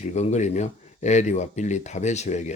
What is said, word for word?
질근거리며 에리와 빌리 타베시오에게